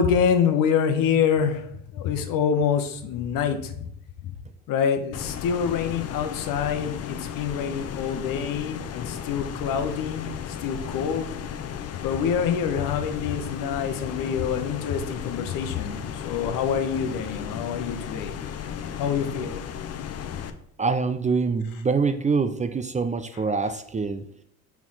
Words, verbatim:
Again, we are here. It's almost night, right? It's still raining outside. It's been raining all day. It's still cloudy, still cold, but we are here having this nice and real and interesting conversation. So how are you today? How are you today? How do you feel? I am doing very good. Thank you so much for asking.